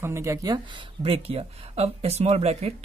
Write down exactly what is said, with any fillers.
हमने क्या किया, ब्रेक किया। अब स्मॉल ब्रैकेट